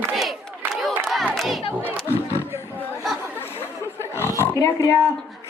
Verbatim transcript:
Кря-кря.